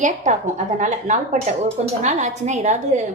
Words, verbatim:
React ஆகும். அதனால நாள்பட்ட ஒரு கொஞ்ச நாள் ஆச்சுன்னா ஏதாவது